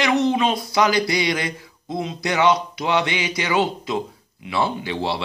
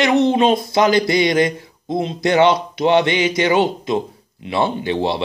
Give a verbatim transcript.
Per uno fa le pere, un per otto avete rotto, non le uova